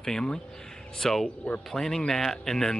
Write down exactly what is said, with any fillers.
family. So we're planning that, and then